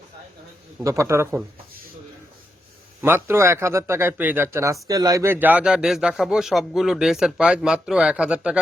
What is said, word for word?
দোপাট্টাটা খুল। মাত্র এক হাজার টাকায় পেয়ে যাচ্ছেন। আজকে লাইভে যা যা ড্রেস দেখাবো সবগুলো ড্রেসের প্রাইস মাত্র এক হাজার টাকা।